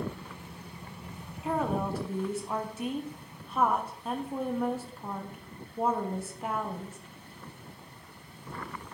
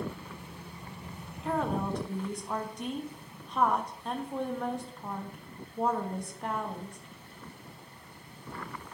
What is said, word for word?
Parallel to these are deep, hot, and for the most part, waterless valleys.